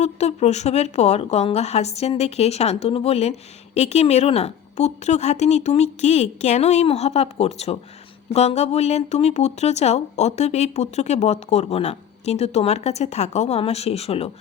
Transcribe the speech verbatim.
উত্তর প্রসবের পর গঙ্গা হাসছেন দেখে শান্তনু বললেন, একে মেরো না, পুত্রঘাতিনী তুমি কে, কেন এই মহাপাপ করছো? গঙ্গা বললেন, তুমি পুত্র চাও, অতএব এই পুত্রকে বধ করব না, কিন্তু তোমার কাছে থাকাও আমার শেষ হলো।